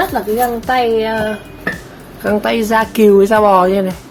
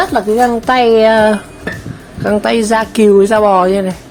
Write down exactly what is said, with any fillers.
Rất là cái găng tay uh, găng tay da cừu với da bò như này.